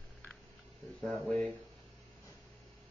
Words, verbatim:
There's that way.